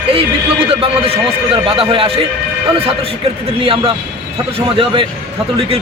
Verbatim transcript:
এই বিপ্লবীদের বাংলাদেশ সংস্কার দ্বারা বাধা হয়ে আসে, তাহলে ছাত্র শিক্ষার্থীদের নিয়ে আমরা ছাত্র সমাজ যেভাবে ছাত্রলীগের